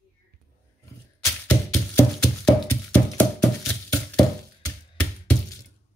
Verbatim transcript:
(no speech)